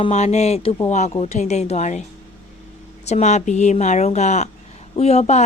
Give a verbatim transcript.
မာနဲ့သူ့ဘဝကိုထိမ့်သိမ်းသွားတယ်။ကျမဘီအေမာတော့ကဥရောပ